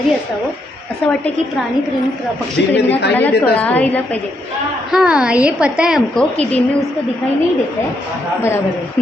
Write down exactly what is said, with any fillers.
असावं असं वाटतं की प्राणी प्रेमी पक्षी प्रेमी कोणाला कळायला पाहिजे. हाँ ये पता है हमको कि दिन में उसको दिखाई नहीं देता है. बराबर है.